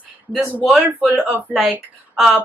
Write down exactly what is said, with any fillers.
this world full of like uh,